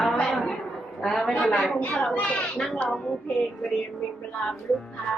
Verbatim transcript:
ไม่เป็นไรนั่งร้องเพลงไปเรียนมีเวลาลูกค้า